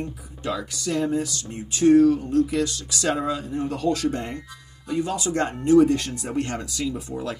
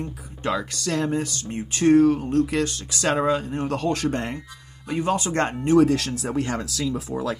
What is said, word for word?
Dark Samus, Mewtwo, Lucas, et cetera. You know, the whole shebang. But you've also got new additions that we haven't seen before, like